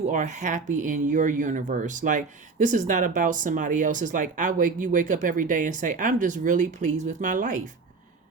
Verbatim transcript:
are happy in your universe. Like, this is not about somebody else. It's like I wake, you wake up every day and say, I'm just really pleased with my life.